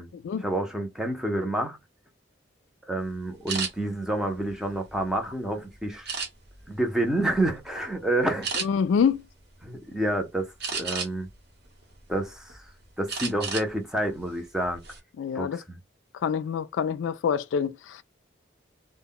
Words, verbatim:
Mhm. Ich habe auch schon Kämpfe gemacht. Ähm, und diesen Sommer will ich auch noch ein paar machen, hoffentlich gewinnen. äh, mhm. Ja, das, ähm, das, das zieht auch sehr viel Zeit, muss ich sagen. Ja, das kann ich mir, kann ich mir vorstellen.